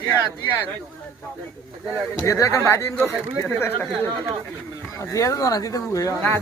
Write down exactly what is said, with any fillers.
Lihat, lihat. Dia kan batin tuh. Dia tuh nanti tuh ya.